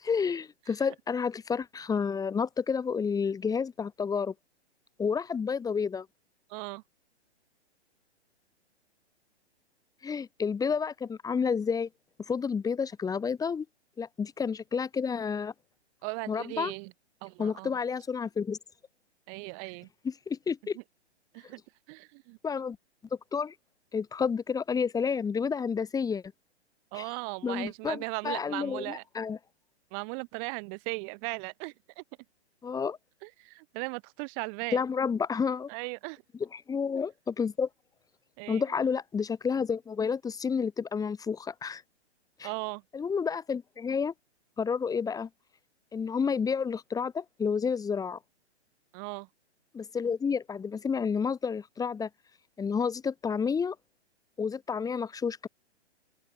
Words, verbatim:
ففجأة راحت الفرخة نطة كده فوق الجهاز بتاع التجارب، وراحت بايضة بيضة. آه. البيضة بقى كان عاملة إزاي؟ المفروض البيضة شكلها بيضاوي، لأ دي كان شكلها كده اوعي مربع تقولي الله ومكتوب اه عليها صنع في مصر. ايوه ايوه. بقى الدكتور اتخض كده وقال يا سلام دي بيضة هندسية. اه ما هيش ما- لما معمولة قال له معمولة لأ، معمولة بطريقة هندسية فعلا. اه طريقة ما تخطرش على شكلها البال. مربع. ايوه اه بالظبط. ايه. ممدوح قال له لأ دي شكلها زي موبايلات الصين اللي بتبقى منفوخة. اه. المهم بقى في النهاية قرروا ايه بقى؟ ان هما يبيعوا الاختراع ده لوزير الزراعة. اه. بس الوزير بعد ما سمع ان مصدر الاختراع ده ان هو زيت الطعمية، وزيت طعمية مغشوش